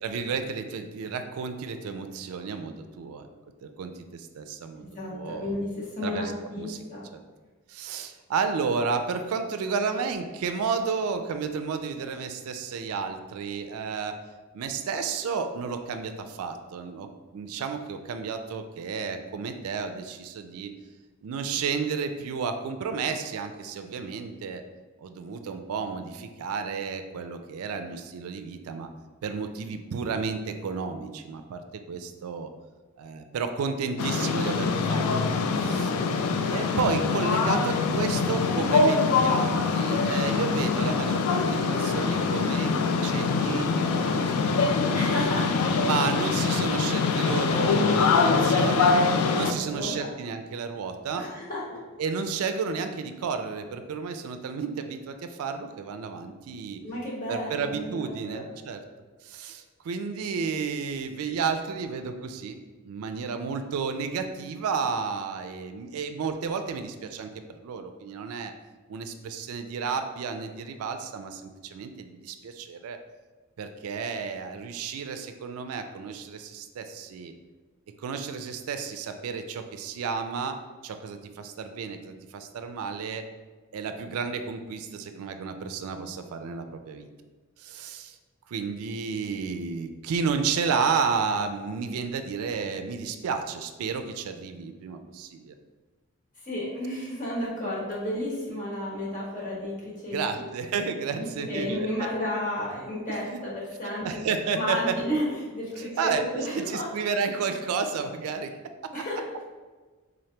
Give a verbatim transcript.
Tra virgolette le tue ti racconti le tue emozioni a modo tuo, ecco, te racconti te stessa a modo Esatto, quindi tuo, se sono attraverso la musica, un'artista certo. Allora, per quanto riguarda me, in che modo ho cambiato il modo di vedere me stessa e gli altri? Ehm, me stesso non l'ho cambiato affatto, ho diciamo che ho cambiato che come te ho deciso di non scendere più a compromessi, anche se ovviamente ho dovuto un po' modificare quello che era il mio stilo di vita, ma per motivi puramente economici, ma a parte questo, ehm, però contentissimo di averlo fatto. E poi collegato a questo come vedi gli altri, ehm, io vedo la maggior parte delle persone come incendi, ma non si sono scelti loro, non si sono scelti neanche la ruota e non scelgono neanche di correre, perché ormai sono talmente abituati a farlo che vanno avanti Ma che per per bello! abitudine, certo. Quindi ve gli altri li vedo così, in maniera molto negativa e, e molte volte mi dispiace anche per loro, quindi non è un'espressione di rabbia né di rivalsa, ma semplicemente di dispiacere perché riuscire secondo me a conoscere se stessi e conoscere se stessi, sapere ciò che si ama, ciò cosa ti fa star bene, cosa ti fa star male, è la più grande conquista secondo me che una persona possa fare nella propria vita. Quindi chi non ce l'ha mi viene da dire mi dispiace, spero che ci arrivi il prima possibile. Sì, sono d'accordo, bellissima la metafora dei criceti, Grazie, grazie che mi mille. rimarrà in testa per sempre quest'immagine del Vabbè, criceto se ci scriverai qualcosa magari.